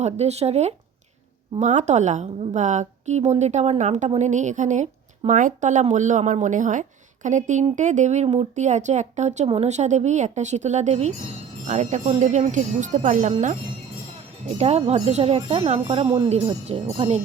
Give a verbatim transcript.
ভদ্রেশ্বরের মা তলা বা কি মন্দিরটা আমার নামটা মনে নেই, এখানে মায়ের তলা বলল আমার মনে হয়। এখানে তিনটে দেবীর মূর্তি আছে, একটা হচ্ছে মনসা দেবী, একটা শীতলা দেবী, আর একটা কোন দেবী আমি ঠিক বুঝতে পারলাম না। এটা ভদ্রেশ্বরের একটা নামকরা মন্দির হচ্ছে ওখানে।